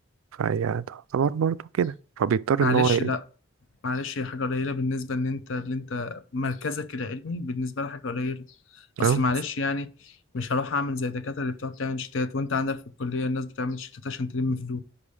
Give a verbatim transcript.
فهي تعتبر برضه كده، فبيضطر ان هو معلش ايه. لا، معلش هي حاجة قليلة بالنسبة ان انت اللي انت مركزك العلمي بالنسبة لك حاجة قليلة. اصل اه. معلش يعني مش هروح اعمل زي الدكاترة اللي بتقعد تعمل شيتات، وانت عندك في الكلية الناس بتعمل شيتات عشان تلم فلوس.